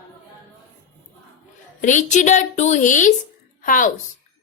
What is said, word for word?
reached to his house.